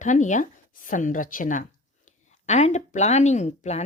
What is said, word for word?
ठन या संरचना. And planning planning